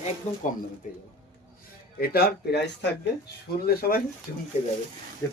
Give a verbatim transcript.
একদম কম দামে পেয়ে যাবো। এটার প্রাইস থাকবে, শুনলে সবাই চমকে যাবে যে